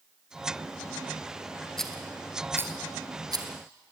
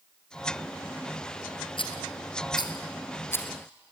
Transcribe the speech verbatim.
(no speech)